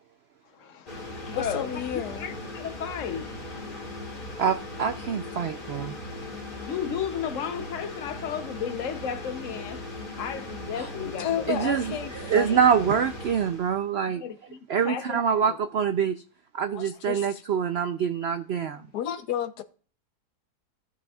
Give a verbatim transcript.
What's bro, over here? You can't fight. I I can't fight, bro. You using the wrong person. I told you, big lady got them hands. I definitely got them. It just, it's not working, bro. Like, every time I walk up on a bitch, I can just stay next to her and I'm getting knocked down. What you doing?